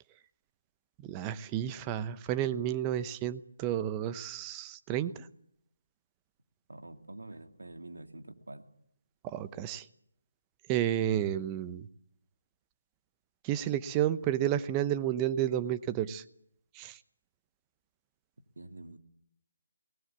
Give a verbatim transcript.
La FIFA fue en el mil novecientos treinta. No, un poco menos, fue en el mil novecientos cuatro. Oh, casi. Em, ¿qué selección perdió la final del Mundial de dos mil catorce?